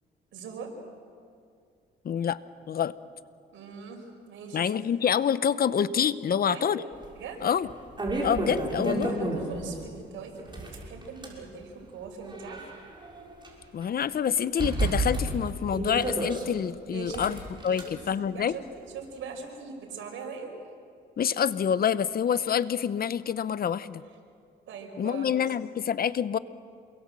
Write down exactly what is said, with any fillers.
زهر. لا غلط. ماشي. مع انك انت اول كوكب قلتيه اللي هو عطارد. اه اه بجد اه والله. ما انا عارفه، بس انت اللي دخلتي في في موضوع اسئله الارض والكواكب، فاهمه ازاي؟ شفتي بقى، شفتي انك بتصعبيها عليا. مش قصدي والله، بس هو السؤال جه في دماغي كده مره واحده. طيب المهم ان انا سابقاكي ببطء.